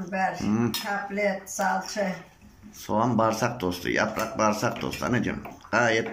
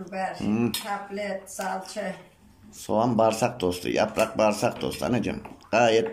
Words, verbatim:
Biber, hmm. Kaplet, salça. Soğan bağırsak tostu, yaprak bağırsak tostu anneciğim. Gayet